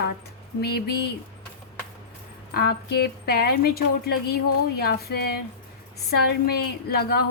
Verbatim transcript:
साथ may be आपके पैर में चोट लगी हो या फिर सर में लगा हो।